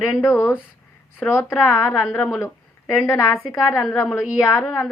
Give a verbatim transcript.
రెండు శ్రోత్ర రంధ్రములు, రెండు నాసికా రంధ్రములు. ఈ ఆరు రంధ్ర